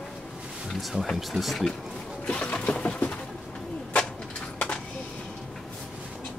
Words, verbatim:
That's how hamsters sleep.